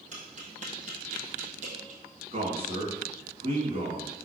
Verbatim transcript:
Gone, sir. Queen gone.